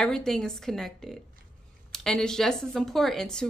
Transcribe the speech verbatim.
Everything is connected. And it's just as important to